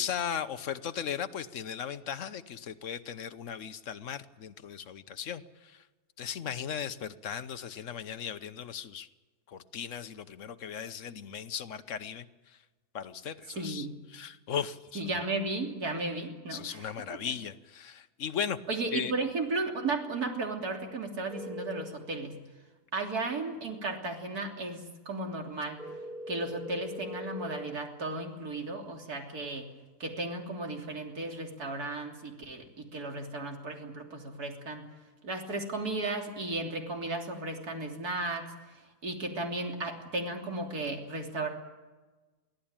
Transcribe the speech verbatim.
Esa oferta hotelera pues tiene la ventaja de que usted puede tener una vista al mar dentro de su habitación. Usted se imagina despertándose así en la mañana y abriendo las- sus cortinas y lo primero que vea es el inmenso mar Caribe para usted. Eso es, Sí, uf, eso sí, es ya una, me vi, ya me vi, eso ¿no? es una maravilla. Y bueno, Oye, y por eh, ejemplo, una, una pregunta, ahorita que me estabas diciendo de los hoteles. Allá en, en Cartagena es como normal que los hoteles tengan la modalidad todo incluido, o sea, que, que tengan como diferentes restaurantes y que, y que los restaurantes, por ejemplo, pues ofrezcan las tres comidas y entre comidas ofrezcan snacks y que también ah, tengan como que restaurantes